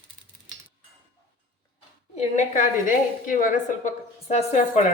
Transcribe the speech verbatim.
ಎಣ್ಣೆ ಕಾದಿದೆ. ಇದಕ್ಕೆ ಇವಾಗ ಸ್ವಲ್ಪ ಸಾಸಿವೆ ಹಾಕ್ಕೊಳ್ಳೋಣ.